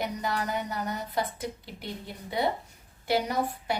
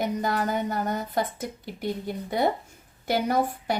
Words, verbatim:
എന്താണ് എന്നാണ് ഫസ്റ്റ് കിട്ടിയിരിക്കുന്നത്. Ten of pen